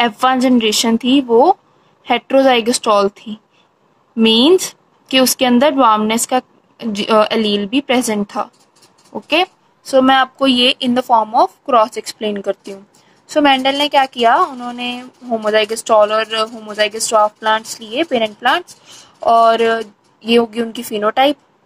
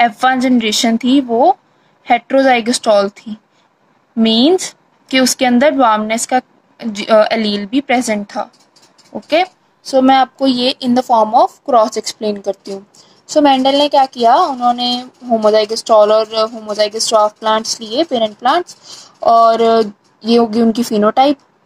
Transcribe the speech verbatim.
F one generation थी वो हेट्रोजाइगोस्टॉल थी, मीन्स कि उसके अंदर वार्मनेस का एलील भी प्रेजेंट था। ओके, सो मैं आपको ये in the form of cross explain करती हूँ। सो मेंडल ने क्या किया, उन्होंने होमोजाइगोस्टॉल और होमोजाइगस ड्वार्फ प्लांट्स लिए, पेरेंट प्लांट्स, और ये होगी उनकी फिनोटाइप।